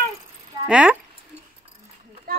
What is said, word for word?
Hả?